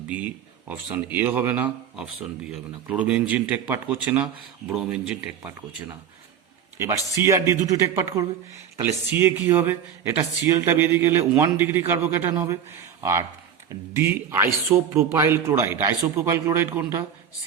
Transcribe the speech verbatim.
B option A হবে না, option B হবে না। ক্লোরোবেনজিন টেক পার্ট করছে না, ব্রোমোবেনজিন টেক পার্ট করছে না। এবার সি আর ডি দুটো টেক পার্ট করবে, তাহলে সি এ কি হবে, এটা সিএলটা বেরিয়ে গেলে ওয়ান ডিগ্রি কার্বোক্যাটায়ন হবে। আর D isopropyl chloride, isopropyl chloride কোনটা,